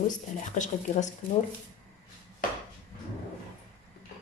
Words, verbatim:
وسط لحقاش غير كي غسكنور